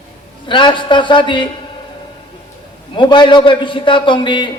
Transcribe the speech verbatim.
Drags tasadi mobile logo bisita tongdi